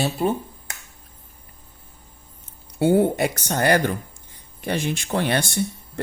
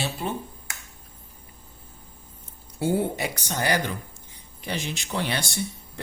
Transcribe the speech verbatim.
exemplo, o hexaedro, que a gente conhece